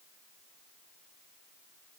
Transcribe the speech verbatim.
(no speech)